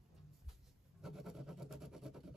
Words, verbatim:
(no speech)